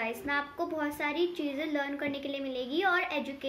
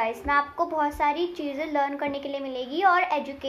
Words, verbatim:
इसमें आपको बहुत सारी चीज़ें लर्न करने के लिए मिलेगी और एजुकेट